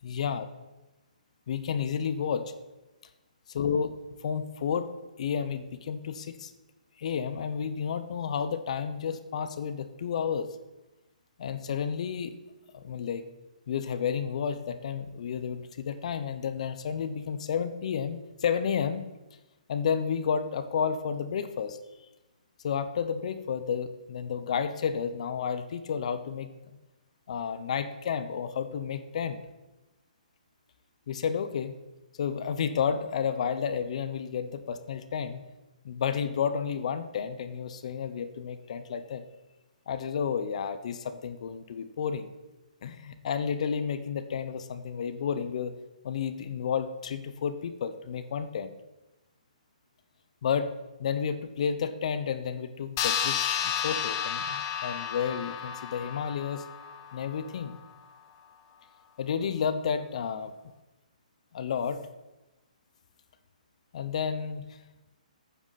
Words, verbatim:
Yeah, we can easily watch. So from four a m it became to six a m and we did not know how the time just passed away, the two hours. And suddenly, um, like we was having watched that time, we were able to see the time, and then, then suddenly it became seven p m, seven a m, and then we got a call for the breakfast. So after the breakfast, the then the guide said us, now I'll teach you all how to make uh, night camp or how to make tent. We said okay. So we thought at a while that everyone will get the personal tent, but he brought only one tent and he was showing us we have to make tent like that. I said, oh yeah, this is something going to be boring. And literally making the tent was something very boring. We only it involved three to four people to make one tent. But then we have to place the tent and then we took the group photos and, and where you can see the Himalayas and everything. I really love that uh, a lot. And then